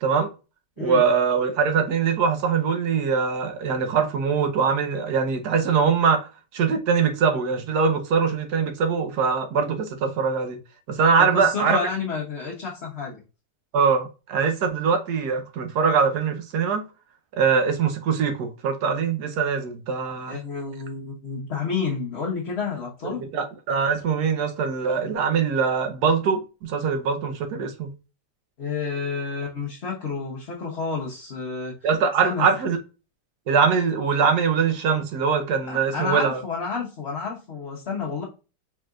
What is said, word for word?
تمام. و- امم والحريفه اتنين لقيت واحد صاحبي بيقول لي آه، يعني خرف موت وعامل، يعني تحس ان هم الشوط التاني بيكسبوا، يعني الشوط الاول بيخسروا والشوط التاني بيكسبوا، فبرضه كسبت اتفرج عليه. بس انا عارف بقى، فقصتها عارف. يعني ما كانتش احسن حاجه. اه انا لسه دلوقتي كنت متفرج على فيلم في السينما آه اسمه سيكو سيكو، اتفرجت عليه لسه نازل بتاع. آه، بتاع مين؟ قول لي كده الابطال. بتاع, بتاع اسمه مين يا اسطى، اللي عامل آه، بالطو، مسلسل البالطو، مش فاكر اسمه. آه، مش فاكره مش فاكره خالص. آه، يا اسطى عارف، استنى. عارف اللي عامل، واللي عامل ولاد الشمس اللي هو كان انا اسمه ولع. عارفه انا عارفه انا عارفه استنى والله.